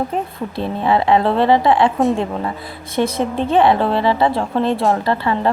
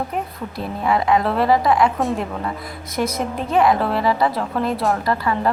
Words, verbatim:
ওকে ফুটিয়ে নিই। আর অ্যালোভেরাটা এখন দেব না, শেষের দিকে অ্যালোভেরাটা যখন এই জলটা ঠান্ডা